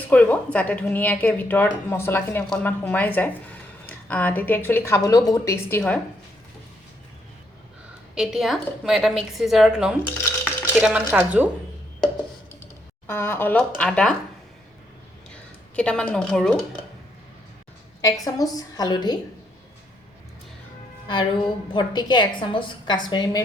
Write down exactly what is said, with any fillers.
কৰিব যাতে ধুনীয়াকৈ ভিতৰত মছলাখিনি অকণমান সোমাই যায় তেতিয়া একচুৱেলি খাবলৈও বহুত টেষ্টি হয় এতিয়া মই এটা মিক্সি জাৰত ল'ম কেইটামান কাজু অলপ আদা কেইটামান নহৰু এক চামুচ হালধি আৰু ভৰ্তিকে এক চামুচ কাশ্মীৰী